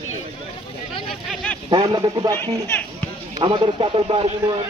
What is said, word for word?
আমরা দেখতে পাচ্ছি আমাদের চাতলপাড় ইউনিয়ন